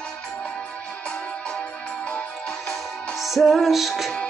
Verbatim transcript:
C'est aşk